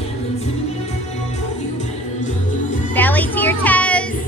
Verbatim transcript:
Belly to your toes.